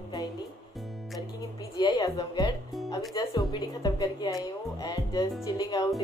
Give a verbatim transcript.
Kindly working in PGI Azamgarh. अभी just OPD खत्म करके आई हूँ एंड जस्ट चिलिंग आउट